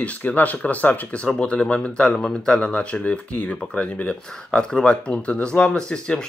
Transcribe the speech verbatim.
Наши красавчики сработали моментально, моментально начали в Киеве, по крайней мере, открывать пункты незламности с тем,